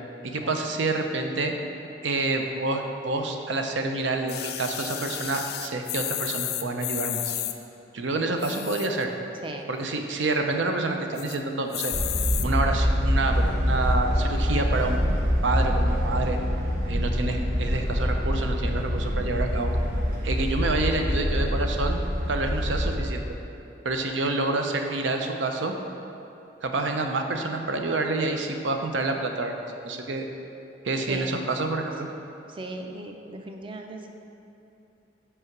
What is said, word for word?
¿Y qué pasa si de repente eh, vos, vos, al hacer viral el caso de esa persona, haces que otras personas puedan ayudar más? Yo creo que en esos casos podría ser. Sí. Porque si, si de repente una persona que está diciendo, no, no sé, una, oración, una, una cirugía para un padre o una madre, eh, no tiene, es de escasos recursos, no tiene los recursos para llevar a cabo, eh, que yo me vaya y le ayude yo de corazón, tal vez no sea suficiente. Pero si yo logro hacer viral su caso, capaz vengan más personas para ayudarle y ahí sí pueda juntar la plata. No sé qué, qué decir sí. en esos casos, por ejemplo. Sí, definitivamente sí.